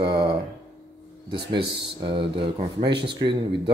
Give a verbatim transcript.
uh, dismiss uh, the confirmation screen. We